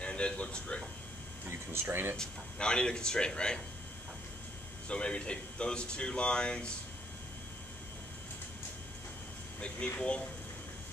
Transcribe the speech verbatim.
and it looks great. Do you constrain it? Now I need to constrain it, right? So maybe take those two lines, make them equal.